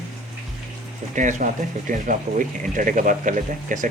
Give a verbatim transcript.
Fifteen minutes में आते हैं। फिफ्टीन मिनट्स में आपको वही इंट्राडे का बात कर लेते हैं कैसे